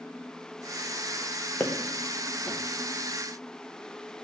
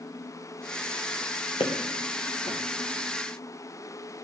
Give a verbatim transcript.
(no speech)